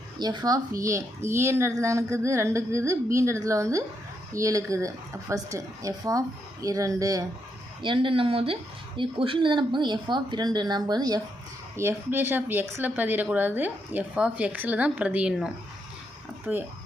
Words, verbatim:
F of ஏ ஏன்ற இடத்துல எனக்குது ரெண்டுக்குது பீன்ற இடத்துல வந்து ஏழுக்குது. ஃபஸ்ட்டு எஃப் ஆஃப் இரண்டு இரண்டுன்னும் போது இது கொஷினில் தான் நம்ம எஃப் ஆஃப் இரண்டு நம்ம வந்து எஃப் எஃப் டேஷ் ஆஃப் எக்ஸில் பிரதியிடக்கூடாது, எஃப் ஆஃப் எக்ஸில் தான் பிரதியிடணும். அப்போ